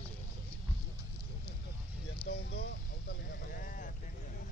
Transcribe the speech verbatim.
ఎంత ఉందో అవతల